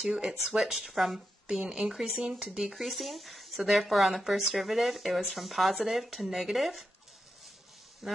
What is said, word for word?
two, it switched from being increasing to decreasing. So therefore on the first derivative it was from positive to negative.